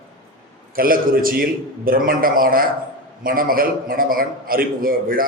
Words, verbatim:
கள்ளக்குறிச்சியில் பிரம்மாண்டமான மணமகள் மணமகன் அறிமுக விழா